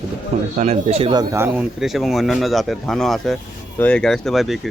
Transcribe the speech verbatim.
এখানে বেশিরভাগ ধান উনত্রিশ এবং অন্যান্য জাতের ধানও আছে। তো এই গ্যারেজটা ভাই বিক্রি